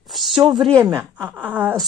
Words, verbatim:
все время